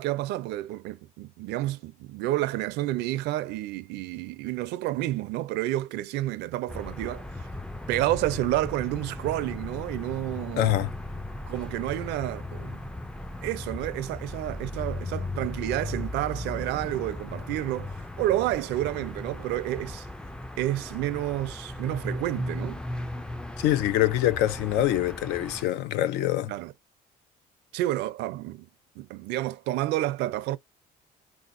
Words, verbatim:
qué va a pasar, porque, eh, digamos, veo la generación de mi hija y, y- y nosotros mismos, ¿no? Pero ellos creciendo en la etapa formativa, pegados al celular con el doom scrolling, ¿no? Y no, Ajá. como que no hay una, eso, ¿no? Esa, esa, esa, esa tranquilidad de sentarse a ver algo, de compartirlo, o lo hay seguramente, ¿no? Pero es, es menos, menos frecuente, ¿no? Sí, es que creo que ya casi nadie ve televisión en realidad. Claro. Sí, bueno, am, digamos, tomando las plataformas